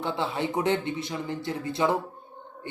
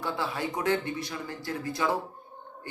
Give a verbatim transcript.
কলকাতা হাইকোর্টের ডিভিশন বেঞ্চের বিচারক